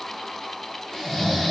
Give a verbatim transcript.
(no speech)